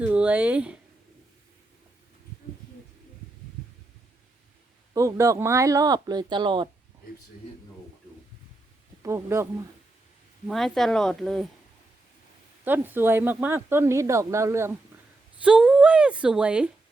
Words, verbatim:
สวยปลูกดอกไม้รอบเลยตลอดปลูกดอกไม้ตลอดเลยต้นสวยมากๆต้นนี้ดอกดาวเรืองสวยสวย